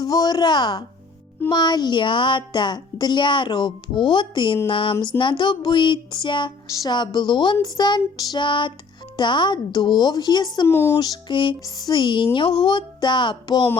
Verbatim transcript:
двора. Малята, для роботи нам знадобиться шаблон санчат та довгі смужки синього та помаранчевого